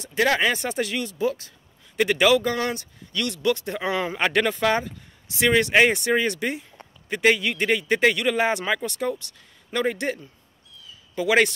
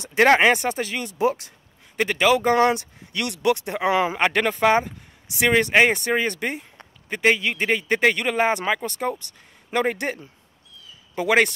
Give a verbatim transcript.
Did our ancestors use books? Did the Dogons use books to um, identify Sirius A and Sirius B? Did they, did, they, did they utilize microscopes? No, they didn't. But were they